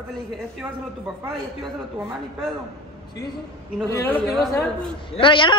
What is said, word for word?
Le dije, esto iba a hacerlo tu papá y esto iba a hacerlo tu mamá, ni pedo. Sí, sí. Y nosotros lo que iba a hacer, pues. Pero ya no.